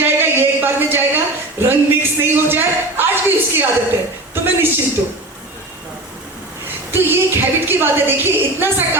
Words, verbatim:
जाएगा, ये एक बार में जाएगा, रंग मिक्स नहीं हो जाए, आज भी उसकी आदत है, तो मैं निश्चिंत हूं। तो ये एक हैबिट की बात है। देखिए इतना सा